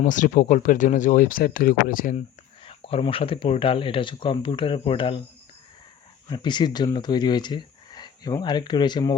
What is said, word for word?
কর্মশ্রী প্রকল্পের জন্য যে ওয়েবসাইট তৈরি করেছেন কর্মসাথী পোর্টাল, এটা হচ্ছে কম্পিউটারের পোর্টাল, মানে পিসির জন্য তৈরি হয়েছে। এবং আরেকটি রয়েছে